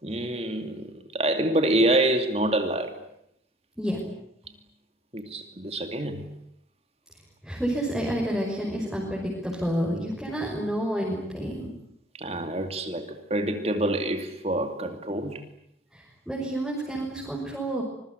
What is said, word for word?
Mm, I think, but A I is not a liar. Yeah, It's this again. because A I direction is unpredictable. You cannot know anything. And it's like predictable if uh, controlled. But humans can lose control.